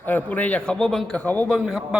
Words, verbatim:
เออผู้ใดอยากเขาบ่เบิ่งกับเขาบ่เบิ่งนะครับ